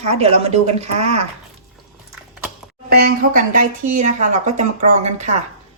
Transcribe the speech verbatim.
ค่ะเดี๋ยวเรามาดูกันค่ะแป้งเข้ากันได้ที่นะคะเราก็จะมากรองกันค่ะ